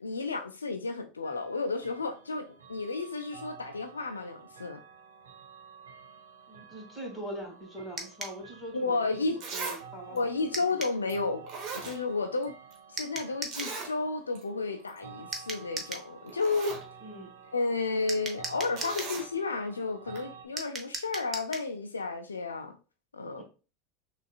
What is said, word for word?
你两次已经很多了，我有的时候就你的意思是说打电话吗？两次？就最多两一周两次吧，我就说我一我一周都没有，就是我都现在都一周都不会打一次那种，就嗯呃偶尔发个信息吧，就可能有点什么事儿啊问一下这样，嗯。